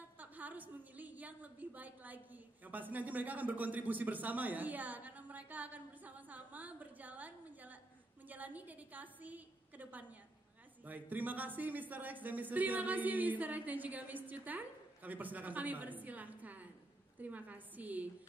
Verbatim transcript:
tetap harus memilih yang lebih baik lagi. Yang pasti nanti mereka akan berkontribusi bersama ya? Iya, karena mereka akan bersama-sama berjalan menjala, menjalani dedikasi ke depannya. Terima kasih. Baik, terima kasih mister Rex dan mister Terima Kelly. kasih mister Rex dan juga Miss Cutan. Kami persilahkan. Kami persilahkan. Terima kasih.